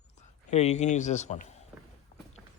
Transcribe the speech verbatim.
Here, you can use this one.